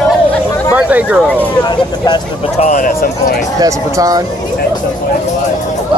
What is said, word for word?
Birthday girl. Pass the baton at some point. Pass the baton? At some point in your life.